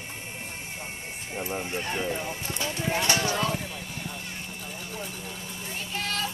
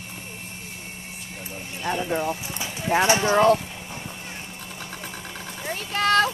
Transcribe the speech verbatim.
Atta girl. Atta girl.